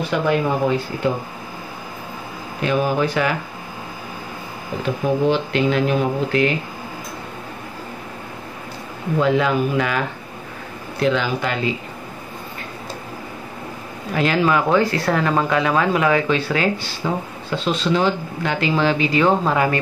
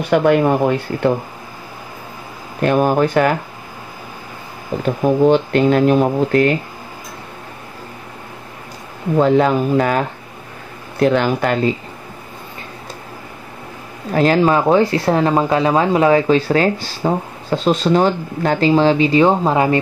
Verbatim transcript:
Sabay mga koys, ito. Kaya mga koys ha, pag tumugot, tingnan nyo mabuti. Walang na tirang tali. Ayan mga koys, isa na namang kalaman mula kay Kois Renz, no? Sa susunod nating mga video, marami